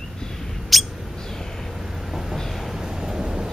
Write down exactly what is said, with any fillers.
(no speech)